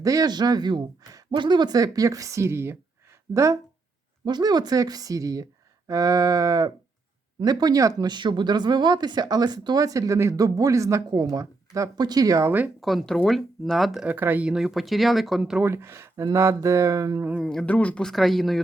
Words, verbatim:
Дежавю. Можливо, це як в Сирії. Да? Можливо, це як в Сирії. Е, непонятно, що буде розвиватися, але ситуація для них до болі знакома. Да? Потеряли контроль над країною, потеряли контроль над е, дружбу з країною.